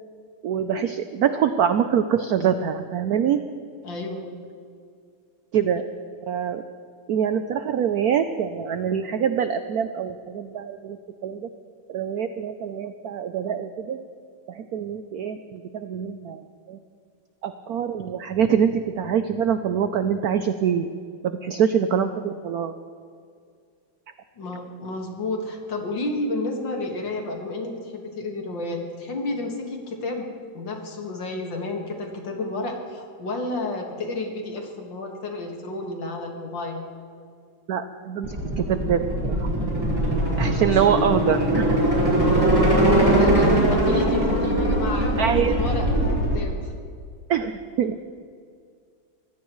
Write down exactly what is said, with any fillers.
وبحس بدخل في اعماق القصه ذاتها، فاهماني ايوه. كده. ف... يعني بصراحه الروايات، يعني عن الحاجات بقى الافلام او الحاجات بقى اللي في الكلام ده، الروايات اللي مثلا اللي هي بتاع ادباء وكده، بحس ان انت ايه بتاخدي منها افكار وحاجات اللي انت بتعيشي فعلا في الواقع اللي انت عايشه فيه، ما بتحسوش ان كلام فاضي وخلاص. م- مظبوط. طب قولي لي بالنسبة للقراية بقى، بما انك بتحبي تقري روايات، بتحبي تمسكي الكتاب نفسه زي زمان كده، الكتاب الورق، ولا بتقري البي دي اف اللي هو الكتاب الالكتروني اللي على الموبايل؟ لا، بمسك الكتاب ده بصراحه، بحس ان هو افضل. طب قولي لي قولي لي بقى عن عايز الورق والكتاب.